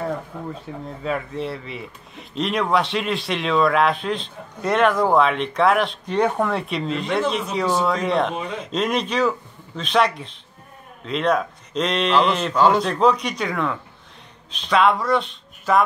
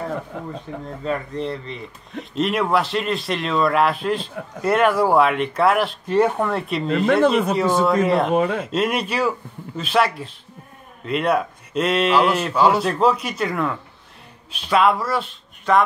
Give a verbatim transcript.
Ακούσαμε μπερδεύει. Είναι ο Βασίλης τηλεοράσεις, πέρα εδώ ο Αλικάρας και έχουμε και μιζέρια και ωραία. Είναι και ο Ουσάκης. Είδα, ε, φορτικό κίτρινο. Σταύρος.